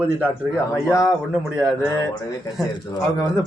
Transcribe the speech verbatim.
டாக்டருக்கு ஐயா ஒன்றும் முடியாது அவங்க வந்து